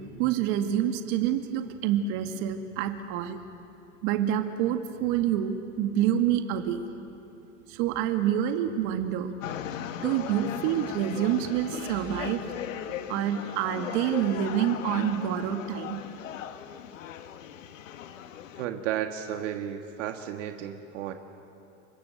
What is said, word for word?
whose resumes didn't look impressive at all, but their portfolio blew me away. So I really wonder, do you feel resumes will survive, or are they living on borrowed time? Uh, that's a very fascinating point.